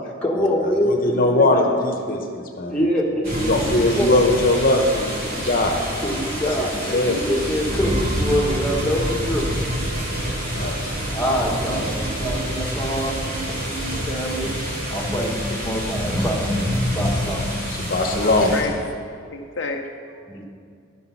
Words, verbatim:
Come on, man. We'll get no more than these biscuits, man. Yeah. You don't feel too love with your love. God. God. Yeah, yeah, yeah. Cool. You want to have no true. Ah, God. That's all. I'm waiting for the phone call. Bye. Bye. Bye. Shabbat shalom. Thank you.